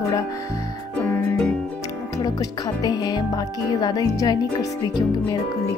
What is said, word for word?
थोड़ा थोड़ा कुछ खाते हैं, बाकी ज़्यादा इंजॉय नहीं कर सकती क्योंकि मेरा कल